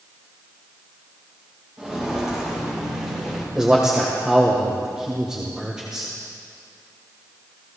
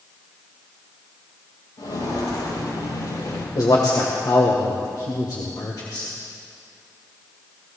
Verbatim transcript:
His legs got hollow, he was allergic.